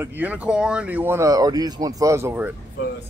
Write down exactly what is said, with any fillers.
Unicorn, do you want to, or do you just want fuzz over it? Fuzz.